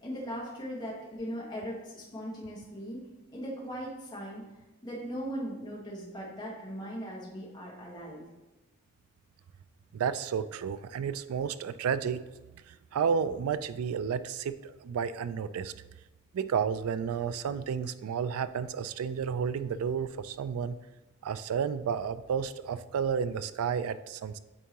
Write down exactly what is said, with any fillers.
in the laughter that, you know, erupts spontaneously, in the quiet sign that no one noticed but that remind us we are alive. That's so true, and it's most uh, tragic how much we let slip by unnoticed. Because when uh, something small happens, a stranger holding the door for someone, a sudden bu- a burst of color in the sky at sunset,